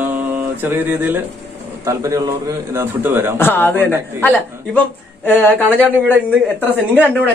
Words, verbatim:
ചെറിയ രീതിയിൽ താല്പര്യമുള്ളവർക്ക് ഇതിനകത്തോട്ട് വരാം. അതെ തന്നെ. അല്ല ഇപ്പം കണ്ണചാട്ടൻ ഇവിടെ ഇന്ന് എത്ര നിങ്ങൾ രണ്ടും